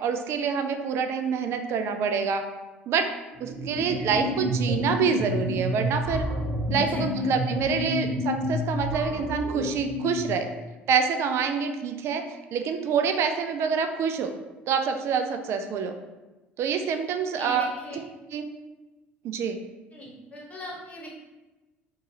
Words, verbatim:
और उसके लिए हमें पूरा टाइम मेहनत करना पड़ेगा। बट उसके लिए लाइफ को जीना भी ज़रूरी है, वरना फिर लाइफ का कोई मतलब नहीं। मेरे लिए सक्सेस का मतलब है कि इंसान खुशी खुश रहे। पैसे कमाएँगे ठीक है, लेकिन थोड़े पैसे में भी अगर आप खुश हो, तो आप सबसे ज़्यादा सक्सेसफुल हो। तो ये सिम्पटम्स जी, अ, देखिए कि जी, जी, बिल्कुल आपने